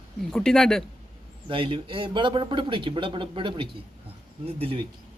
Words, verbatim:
കുട്ടി നാട് ഇവിടെ ഇവിടെ പിടിക്കും ഇവിടെ ഇവിടെ ഇവിടെ പിടിക്കും ഇതിൽ വെക്കും